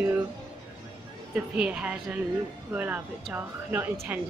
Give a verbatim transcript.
The pierhead and roll out a bit doch, not intended.